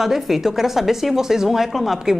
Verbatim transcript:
defeito. Eu quero saber se vocês vão reclamar, porque